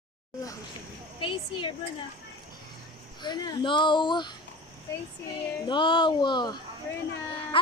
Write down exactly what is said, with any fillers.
Face here, Bruna. Bruna. No. Face here. No. Bruna.